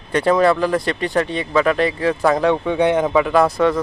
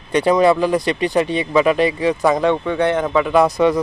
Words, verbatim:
त्याच्यामुळे आपल्याला सेफ्टीसाठी एक बटाटा एक चांगला उपयोग आहे आणि बटाटा हा सहज